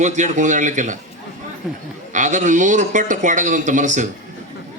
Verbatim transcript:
ಮೂವತ್ತೇಳು ಕುಣಿದಾಡ್ಲಿಕ್ಕಿಲ್ಲ ಆದ್ರೆ ನೂರು ಪಟ್ಟು ಕ್ವಾಡಗದಂತ ಮನಸ್ಸಿದೆ